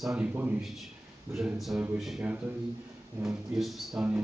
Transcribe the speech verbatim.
w stanie ponieść grzechy całego świata i jest w stanie